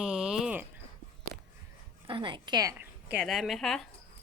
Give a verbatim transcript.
นี้อันไหนแกะแกะได้ไหมคะ